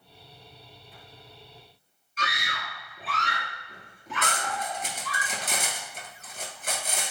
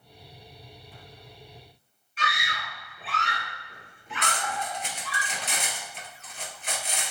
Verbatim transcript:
(no speech)